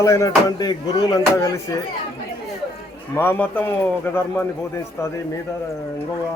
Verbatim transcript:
అయినటువంటి గురువులంతా కలిసి మా మతం ఒక ధర్మాన్ని బోధిస్తుంది, మీద ఇంకొక